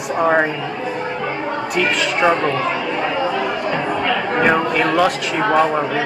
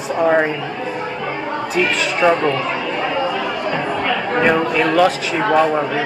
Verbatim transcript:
are in deep struggle. You know, a lost Chihuahua